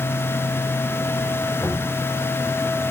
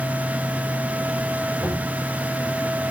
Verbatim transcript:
(no speech)